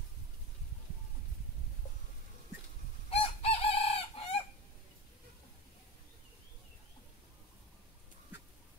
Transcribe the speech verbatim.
(no speech)